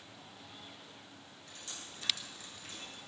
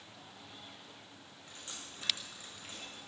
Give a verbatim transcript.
(no speech)